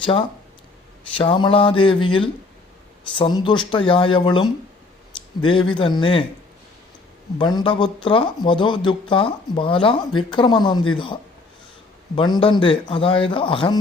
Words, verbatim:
ച ശ്യാമളാദേവിയിൽ സന്തുഷ്ടയായവളും ദേവി തന്നെ. ബണ്ഡപുത്ര വധോദ്യുക്ത ബാല വിക്രമനന്ദിത. ബണ്ഡൻ്റെ അതായത് അഹം